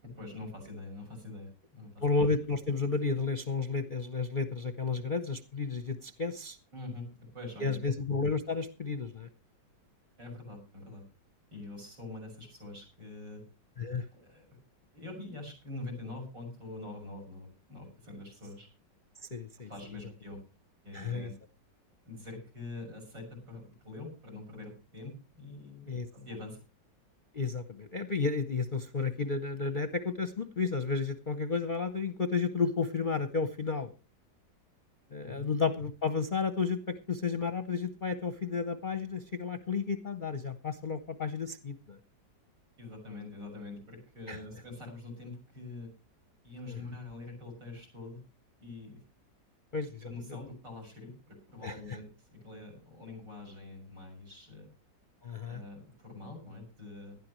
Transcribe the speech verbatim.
Pois, não faço ideia, não faço ideia, não faço ideia. Normalmente nós temos a mania de ler só as letras, as letras aquelas grandes, as pequeninas a gente esquece, Uhum. Pois, e às olha, vezes o problema está nas pequeninas, não é? é verdade, é verdade. E eu sou uma dessas pessoas que, É. eh, eu e acho que noventa e nove vírgula nove nove nove nove por cento das pessoas Sim, sim, faz o sim, mesmo que exato. eu, que é Exato. dizer que aceita pa que leu, para não perder tempo e pronto, e Ex avança. exatamente. É, e e então se for aqui na na na net acontece muito isso, às vezes a gente qualquer coisa vai lá, enquanto a gente não confirmar até ao final, eh, não dá para para avançar, então a gente para que aquilo seja mais rápido, a gente vai até ao fim da da página, chega lá, clica e está a andar, já passa logo para a página seguinte, não é? Exatamente, exatamente, porque se pensarmos no tempo que íamos Aham. demorar a ler aquele texto todo e Pois, ter noção exatamente. do que está lá escrito, porque provavelmente aquela é a linguagem mais, eh, Aham. ah, formal, não é, de